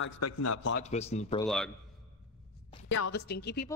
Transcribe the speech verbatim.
Expecting that plot twist in the prologue. Yeah, all the stinky people.